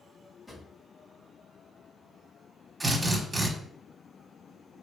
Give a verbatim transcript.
(no speech)